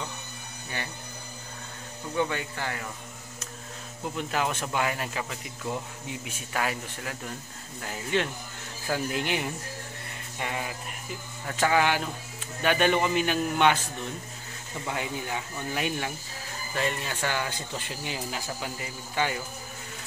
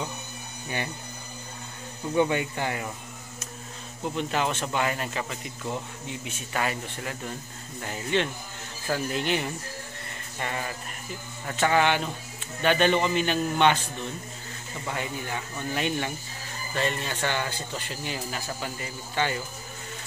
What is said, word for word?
Yan. Magbabalik tayo. Pupunta ako sa bahay ng kapatid ko. Bibisitahin ko sila doon. Dahil yun, Sunday ngayon. At, at saka ano, dadalo kami ng mass doon sa bahay nila. Online lang. Dahil nga sa sitwasyon ngayon, nasa pandemic tayo.